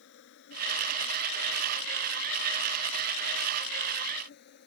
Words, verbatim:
(no speech)